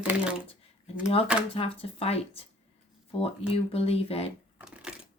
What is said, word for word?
revealed. And you're going to have to fight for what you believe in.